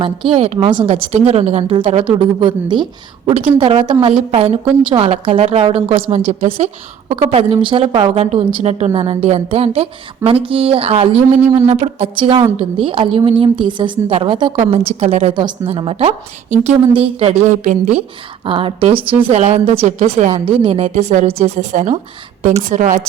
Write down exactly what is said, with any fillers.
మనకి మాంసం ఖచ్చితంగా రెండు గంటల తర్వాత ఉడికిపోతుంది. ఉడికిన తర్వాత మళ్ళీ పైన కొంచెం అలా కలర్ రావడం కోసం అని చెప్పేసి ఒక పది నిమిషాలు పావు గంట ఉంచినట్టున్నానండి. అంతే. అంటే మనకి అల్యూమినియం ఉన్నప్పుడు పచ్చిగా ఉంటుంది, అల్యూమినియం తీసేసిన తర్వాత ఒక మంచి కలర్ అయితే వస్తుంది అనమాట. ఇంకేముంది, రెడీ అయిపోయింది. టేస్ట్ చూసి ఎలా ఉందో చెప్పేసేయండి. నేనైతే సర్వ్ చేసేసాను. Thanks for watching.